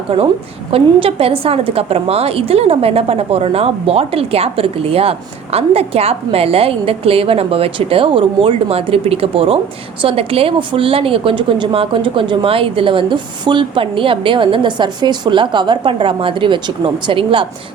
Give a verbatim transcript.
பார்க்கணும். கொஞ்சம் பெருசானதுக்கு அப்புறமா இதில் நம்ம என்ன பண்ண போகிறோம்னா பாட்டில் கேப் இருக்கு இல்லையா, அந்த கேப் மேலே இந்த கிளேவை நம்ம வச்சுட்டு ஒரு மோல்டு மாதிரி பிடிக்க போகிறோம். ஸோ அந்த கிளேவை ஃபுல்லாக நீங்கள் கொஞ்சம் கொஞ்சமாக கொஞ்சம் கொஞ்சமாக இதில் வந்து ஃபுல் பண்ணி அப்படியே வந்து அந்த சர்ஃபேஸ் ஃபுல்லாக கவர் பண்ணுற மாதிரி வச்சுக்கணும். சரிங்களா?